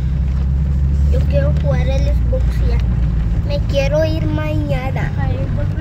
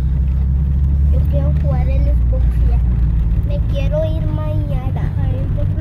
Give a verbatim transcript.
Yo quiero jugar el Xbox ya. Me quiero ir mañana.